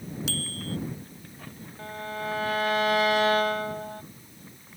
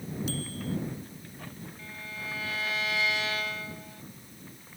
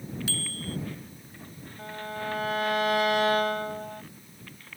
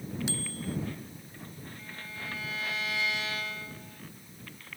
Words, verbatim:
(no speech)